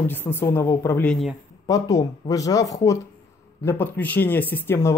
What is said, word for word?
дистанционного управления. Потом ви джи а вход для подключения системного